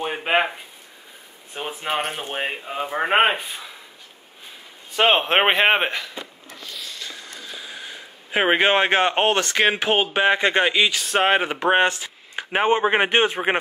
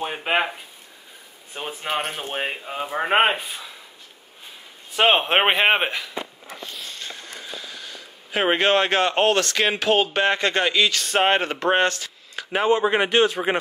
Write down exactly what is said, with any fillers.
way back so it's not in the way of our knife. So there we have it. Here we go. I got all the skin pulled back. I got each side of the breast. Now what we're going to do is we're going to